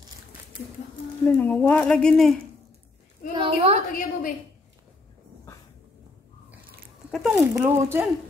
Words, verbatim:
Wala, nangawa lagi ni. Nangawa lagi ba, be? Katong blue dyan.